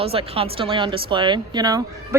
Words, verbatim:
was like constantly on display, you know? But